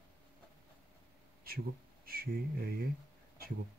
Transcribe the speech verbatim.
제곱, 씨에이의 제곱